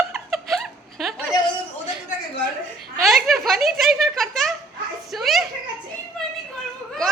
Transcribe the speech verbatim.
ওরে ওদের দুটাকে গড় আরেকটু ফানি টাইপের করতে সুমি